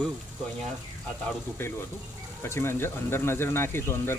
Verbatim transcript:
તો અહીંયા આ તાળું તૂટેલું હતું. પછી મેં અંદર નજર નાખી તો અંદર